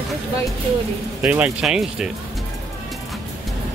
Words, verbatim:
Just wait till it. They like changed it.